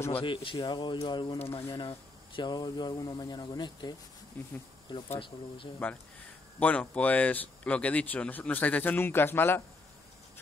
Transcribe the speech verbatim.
Si, si hago yo alguno mañana, si hago yo alguno mañana con este, uh-huh. te lo paso, sí. lo que sea. Vale. Bueno, pues lo que he dicho, nuestra intención nunca es mala.